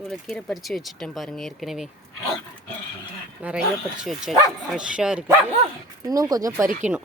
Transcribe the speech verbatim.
இவ்வளோ கீரை பறித்து வச்சுட்டேன் பாருங்கள். ஏற்கனவே நிறைய பறித்து வச்சாச்சு, ஃப்ரெஷ்ஷாக இருக்குது. இன்னும் கொஞ்சம் பறிக்கணும்.